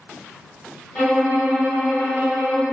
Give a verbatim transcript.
(no speech)